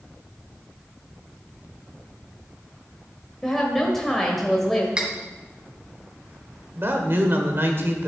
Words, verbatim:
About noon on the nineteenth